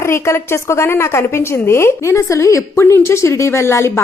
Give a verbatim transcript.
recollect చేసుకోగానే నాకు అనిపించింది నేను అసలు ఎప్పటి నుంచో షిరిడి వెళ్ళాలి